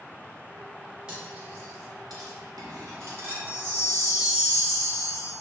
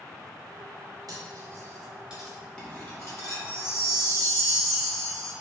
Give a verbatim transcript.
(no speech)